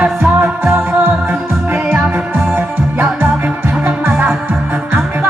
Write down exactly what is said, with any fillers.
사랑은 내 앞 여름 가정마다 안가